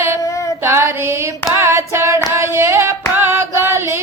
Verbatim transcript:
તારી પાછળ એ પગલી